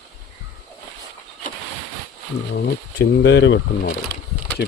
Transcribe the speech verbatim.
ചിന്തേര് വെട്ടുന്നത്.